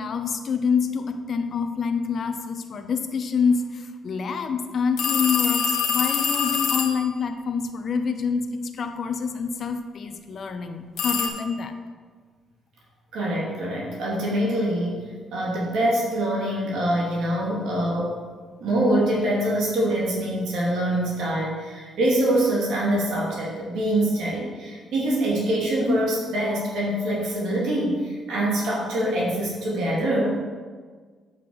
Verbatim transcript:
allow students to attend offline classes for discussions, labs, and homeworks while using online platforms for revisions, extra courses, and self-paced learning. How do you think that? Correct, correct. Ultimately, uh, the best learning, uh, you know, uh, mode depends on the student's needs and learning style, resources, and the subject being studied. Because education works best when flexibility and structure exist together.